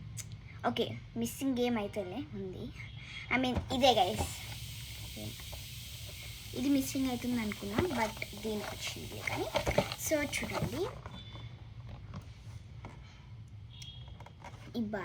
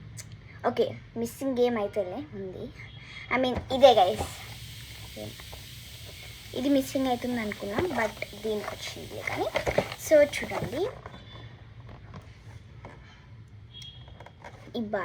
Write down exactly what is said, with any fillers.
Okay, missing game అయితేనే ఉంది. I mean ఇదే గైస్, ఇది మిస్సింగ్ అవుతుంది అనుకున్నాం, బట్ దీనికి వచ్చింది కానీ. సో చూడండి, ఈ